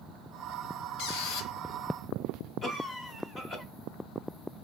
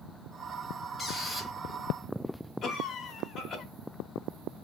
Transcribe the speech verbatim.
(no speech)